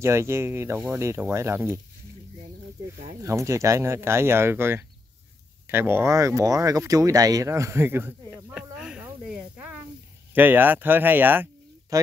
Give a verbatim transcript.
chơi chứ đâu có đi rồi quẩy làm gì. Chơi cãi không chơi cãi nữa, cãi giờ coi cãi bỏ bỏ gốc chuối đầy đó. Ghê vậy, thơ hay vậy.